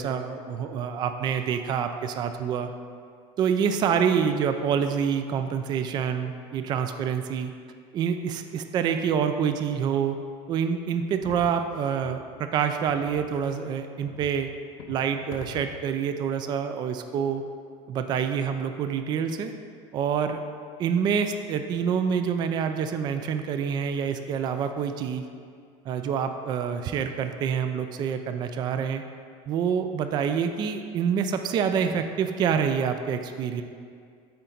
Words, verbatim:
ऐसा हो अ, आपने देखा, आपके साथ हुआ। तो ये सारी जो अपॉलजी, कॉम्पेंसेशन, ये ट्रांसपेरेंसी, इ इस इस तरह की और कोई चीज़ हो, तो इन इन पे थोड़ा आप अ, प्रकाश डालिए, थोड़ा-सा अ, इन पे लाइट शेड करिए थोड़ा-सा और इसको बताइए हम लोग को डिटेल से। और इनमें स तीनों में जो मैंने आप जैसे मेंशन करी हैं या इसके अलावा कोई चीज़ अ, जो आप अ, शेयर करते हैं हम लोग से या करना चाह रहे हैं, वो बताइए कि इनमें सबसे ज़्यादा इफ़ेक्टिव क्या रही है आपके एक्सपीरियंस?